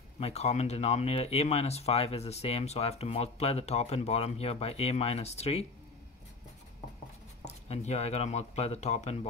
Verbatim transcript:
my common denominator. A minus five is the same, so I have to multiply the top and bottom here by a minus three. And here I gotta multiply the top and bottom